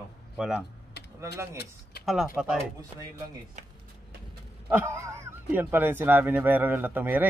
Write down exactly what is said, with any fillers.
Walang. Walang langis. Hala, patay. Paubos na yung langis. Yan pala yung sinabi ni Byron na tumiri.